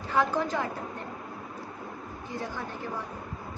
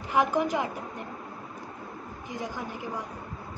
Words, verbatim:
हाथ कौन चाटता अपने पिज़्ज़ा खाने के बाद?